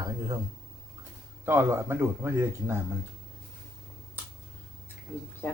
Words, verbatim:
ไม่มีเครื่องต้องอร่อยมันดูดไม่ได้กินน้ำมัน